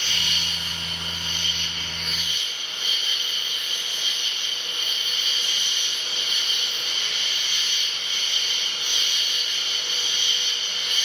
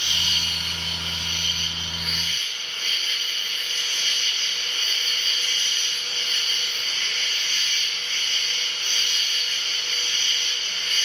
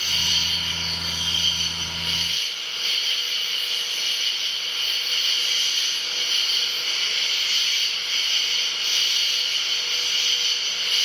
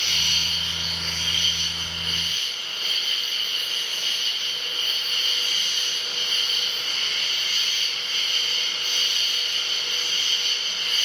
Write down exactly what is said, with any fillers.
(no speech)